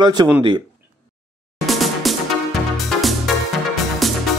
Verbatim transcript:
ఉంది.